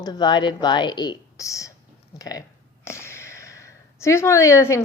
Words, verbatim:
divided by eight. Okay. So here's one of the other things